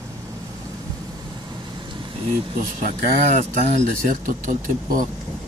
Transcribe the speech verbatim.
Y pues acá está en el desierto todo el tiempo.